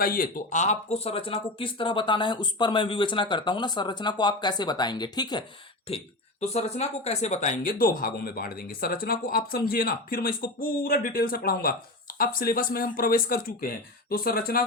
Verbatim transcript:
बताइए। तो आपको संरचना को किस तरह बताना है उस पर मैं विवेचना करता हूं ना। संरचना को आप कैसे बताएंगे, ठीक है। ठीक, तो संरचना को कैसे बताएंगे, दो भागों में बांट देंगे। संरचना को आप समझिए ना, फिर मैं इसको पूरा डिटेल से पढ़ाऊंगा। अब सिलेबस में हम प्रवेश कर चुके हैं, तो संरचना